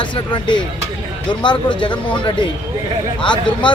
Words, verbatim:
దుర్మార్గుడు జగన్మోహన్ రెడ్డి ఆ దుర్మార్గుడు